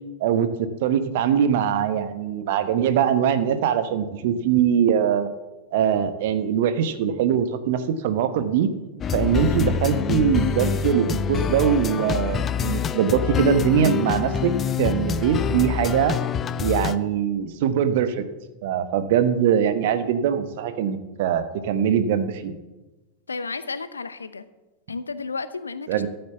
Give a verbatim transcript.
وتضطري تتعاملي مع يعني مع جميع بقى انواع الناس علشان تشوفي آه، آه، يعني الوحش والحلو وتحطي نفسك في المواقف دي. فان انت دخلتي بجد الكورس ده وال- ظبطتي كده الدنيا مع نفسك من البيت، دي حاجه يعني سوبر بيرفكت. فبجد يعني عاش جدا وانصحك انك آه، تكملي بجد فيه. طيب انا عايز اسالك على حاجه. انت دلوقتي بما انك اشت- اسألي.